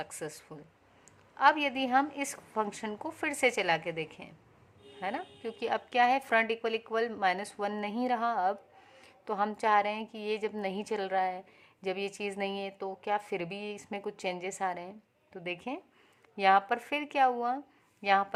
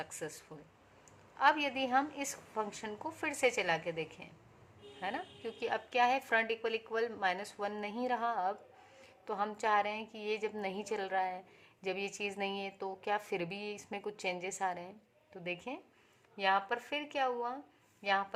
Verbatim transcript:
Successful. अब यदि हम इस फंक्शन को फिर से चला के देखें, है ना, क्योंकि अब क्या है, front equal equal minus one नहीं रहा अब, तो हम चाह रहे हैं कि ये जब नहीं चल रहा है, जब ये चीज़ नहीं है, तो क्या फिर भी इसमें कुछ चेंजेस आ रहे हैं। तो देखें यहाँ पर फिर क्या हुआ, यहाँ पर